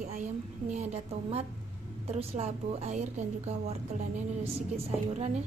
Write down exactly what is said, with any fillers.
ayam. Ini ada tomat, terus labu, air, dan juga wortel. Dan ini ada sedikit sayuran ya.